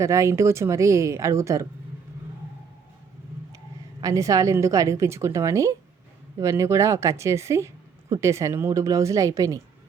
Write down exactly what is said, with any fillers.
కదా ఇంటికి వచ్చి మరీ అడుగుతారు. అన్నిసార్లు ఎందుకు అడిగిపించుకుంటామని ఇవన్నీ కూడా కట్ చేసి కుట్టేశాను. మూడు బ్లౌజులు అయిపోయినాయి.